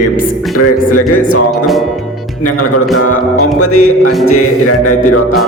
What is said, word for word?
Tips ട്രിക്സിലേക്ക് സ്വാഗതം. ഞങ്ങൾ കൊടുത്ത ഒമ്പത് അഞ്ച് രണ്ടായിരത്തി ഇരുപത്തി